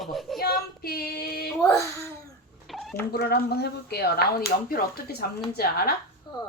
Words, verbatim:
연필. 우와. 공부를 한번 해볼게요. 라온이 연필 어떻게 잡는지 알아? 어.